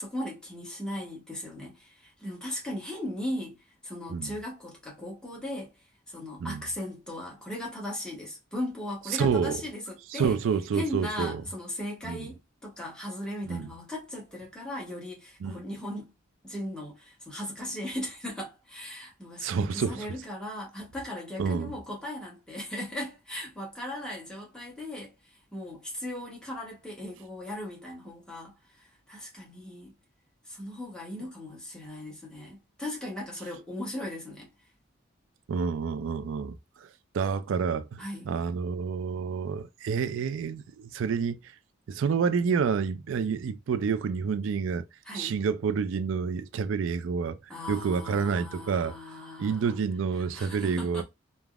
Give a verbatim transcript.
そこまで気にしないですよね。でも確かに変にその中学校とか高校でそのアクセントはこれが正しいです、文法はこれが正しいですって変なその正解とか外れみたいなのが分かっちゃってるから、よりこう日本人のその恥ずかしいみたいなのが指摘されるから、だから逆にもう答えなんて分からない状態でもう必要に駆られて英語をやるみたいな方が確かにその方がいいのかもしれないですね。確かになんかそれ面白いですね。うんうんうんうん。だから、はい、あのええそれにその割には一方でよく日本人がシンガポール人のしゃべる英語はよくわからないとか、インド人のしゃべる英語は